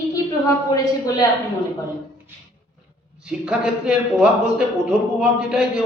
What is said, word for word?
কি কি প্রভাব পড়েছে বলে আপনি মনে করেন? শিক্ষাক্ষেত্রের প্রভাব বলতে প্রথম প্রভাব যেটাই যে